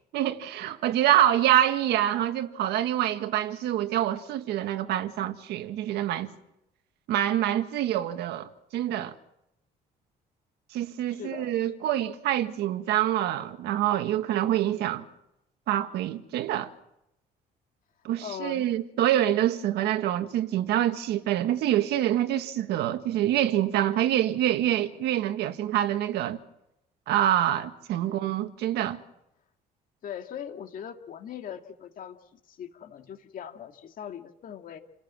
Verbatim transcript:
我觉得好压抑呀、然后就跑到另外一个班，就是我教我数学的那个班上去，我就觉得蛮蛮蛮自由的，真的。其实是的，是过于太紧张了，然后有可能会影响发挥，真的不嗯，是所有人都适合那种就紧张的气氛的，但是有些人他就适合，就是越紧张他越越越越能表现他的那个啊、成功，真的。对，所以我觉得国内的这个教育体系可能就是这样的，学校里的氛围。